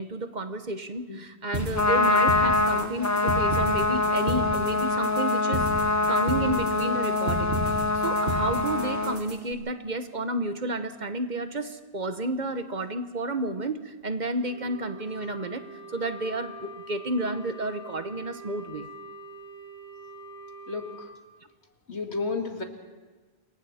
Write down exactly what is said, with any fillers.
into the conversation, and uh, there might have something to face, or maybe any maybe something which is coming in between the recording. So how do they communicate that yes, on a mutual understanding, they are just pausing the recording for a moment and then they can continue in a minute, so that they are getting run the the recording in a smooth way. Look, you don't